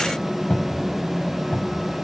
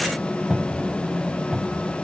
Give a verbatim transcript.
(no speech)